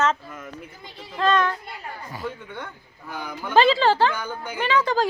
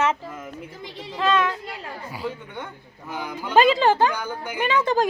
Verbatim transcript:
बघितलं होतं मी नव्हतं बघितलं.